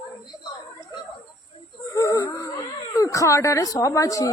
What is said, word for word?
খাট আরে সব আছে।